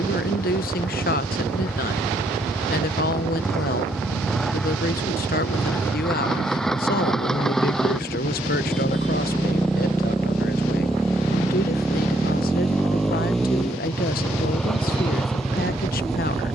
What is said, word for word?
inducing shocks at midnight, and if all went well, deliveries would start within a few hours. Solomon, the big rooster, was perched on a crossbeam, head tucked under his wing. Judith Van considered him arrived to a dozen golden spheres of packaged powder.